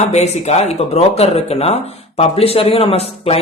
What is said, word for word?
பேசிக்கா இப்ப புரோக்கர் இருக்குன்னா பப்ளிஷரையும் நம்ம